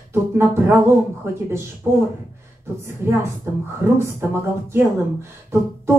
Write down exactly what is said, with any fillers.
Тут напролом, хоть и без шпор, тут с хрястом, хрустом оголтелым, тут